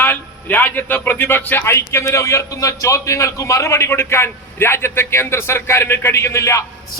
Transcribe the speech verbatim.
രാജ്യത്തെ പ്രതിപക്ഷ ഐക്യനിര ഉയർത്തുന്ന ചോദ്യങ്ങൾക്ക് മറുപടി കൊടുക്കാൻ രാജ്യത്തെ കേന്ദ്ര സർക്കാരിന് കഴിയുന്നില്ല.